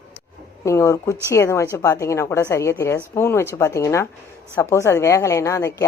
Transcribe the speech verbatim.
நீங்கள் ஒரு குச்சி எதுவும் வச்சு பார்த்தீங்கன்னா கூட சரியாக தெரியாது. ஸ்பூன் வச்சு பார்த்தீங்கன்னா சப்போஸ் அது வேகலைன்னா அந்த